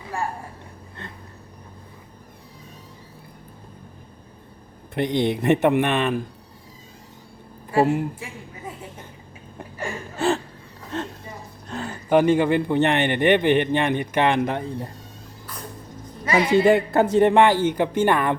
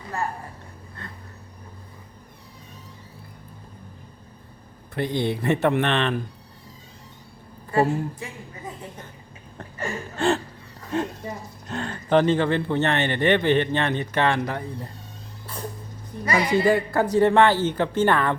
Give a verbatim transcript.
พระเอกในตำนานผมตอนนี้ก็เป็นผู้ใหญ่เนี่ยเด้ไปเฮ็ดงานเหตุการณ์ได้เนี่ยคันสิได้คันสิได้มาอีกกับพี่หนา